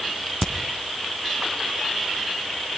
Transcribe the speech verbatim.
(no speech)